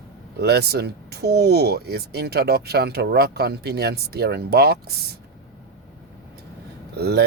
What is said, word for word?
Lesson two is Introduction to Rack and Pinion Steering Box.